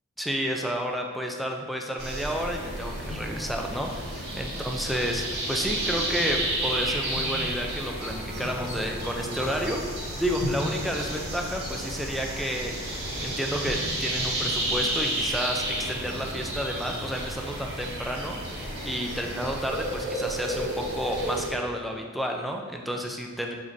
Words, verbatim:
Sí, esa hora puede estar, puede estar media hora y me tengo que regresar, ¿no? Entonces, pues sí, creo que podría ser muy buena idea que lo planificáramos de- con este horario. Digo, la única desventaja, pues sí sería que entiendo que tienen un presupuesto y quizás extender la fiesta de más, o sea, empezando tan temprano y terminando tarde, pues quizás se hace un poco más caro de lo habitual, ¿no? Entonces sí, ten-